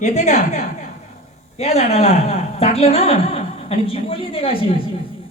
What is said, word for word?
येते का? त्या झाडाला चाटलं ना आणि जी बोली येते का अशी